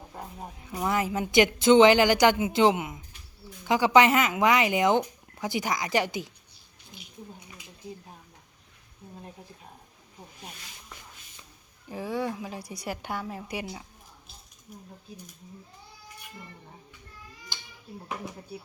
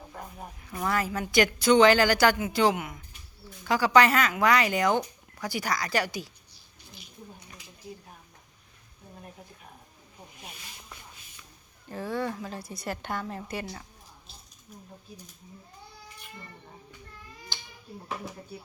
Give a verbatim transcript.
ว้ายมันเจ็ดช่วยแล้วแล้วเจ้าจึงจมเขาก็ไปห่างไหว้แล้วเขาจิถาเจ้าติเออมาเลยสิเช็ดท่าแมวเต้นอ่ะ